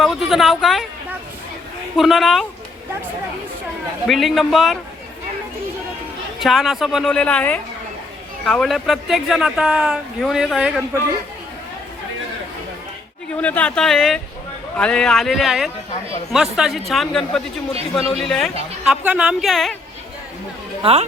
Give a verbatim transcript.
बाबू तुझं नाव काय? पूर्ण नाव? Building number? छान असं बनवलेलं आहे. आवडलं. प्रत्येक जण आता घेऊन येत आहे गणपती घेऊन येत आता हे आले आलेले आहेत. मस्त अशी छान गणपतीची मूर्ती बनवलेली आहे. आपका नाम क्या है? हाँ